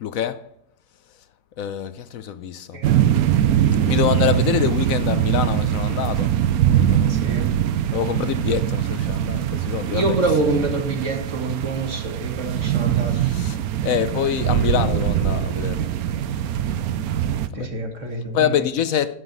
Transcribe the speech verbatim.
Luque. Uh, che altro mi sono visto? Mi devo andare a vedere The Weeknd a Milano, ma sono andato. Sì. Avevo comprato il biglietto, non sono andato. Io pure avevo comprato il biglietto con il bonus e poi non sono andato. Eh, poi a Milano devo andare a vedere. Sì, sì, ho capito. Poi vabbè, D J set